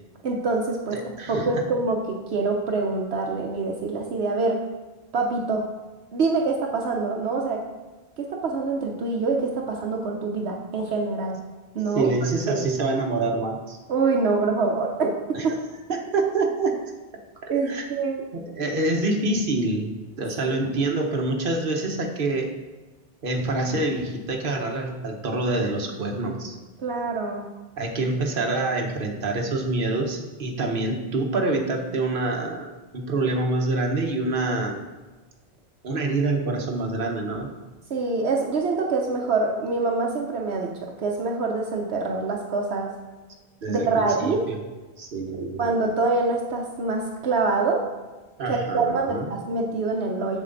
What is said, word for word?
Entonces, pues tampoco es como que quiero preguntarle ni decirle así de, a ver, papito, dime qué está pasando, ¿no? O sea, ¿qué está pasando entre tú y yo y qué está pasando con tu vida en general? ¿No? Si le dices así, se va a enamorar más. Uy, no, por favor. es, que... es difícil, o sea, lo entiendo, pero muchas veces hay que, en frase de viejito, hay que agarrar al, al toro de los cuernos. Claro. Hay que empezar a enfrentar esos miedos y también tú para evitarte una, un problema más grande y una, una herida al corazón más grande, ¿no? Sí, es, yo siento que es mejor, mi mamá siempre me ha dicho que es mejor desenterrar las cosas de raíz, sí, cuando todavía no estás más clavado, que cuando estás metido en el hoyo.